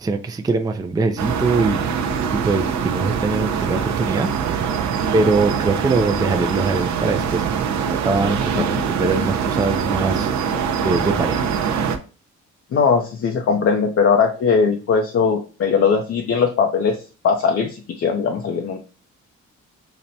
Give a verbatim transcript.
sino que sí queremos hacer un viajecito y, y pues digamos este año no tuve la oportunidad, pero creo que lo dejaré, lo dejaré para después, acaban de ver unas cosas más de, de pareja. No, sí, sí, se comprende, pero ahora que dijo eso, medio lo dudo, sí tienen los papeles para salir si quisieran, digamos, salir en un